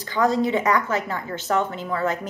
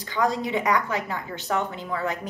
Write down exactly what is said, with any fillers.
causing you to act like not yourself anymore, like